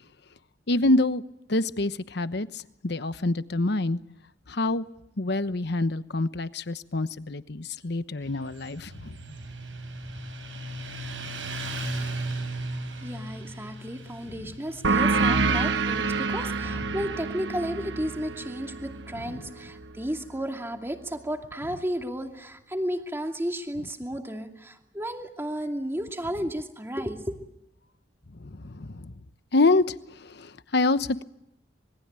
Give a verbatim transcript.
Even though these basic habits, they often determine how well we handle complex responsibilities later in our life. Yeah, exactly. Foundational skills act like roots because while technical abilities may change with trends, these core habits support every role and make transition smoother when uh, new challenges arise. And I also